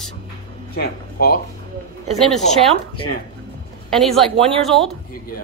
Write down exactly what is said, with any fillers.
Champ. Paul? His name is Paul. Champ? Champ. And he's like one years old? Yeah.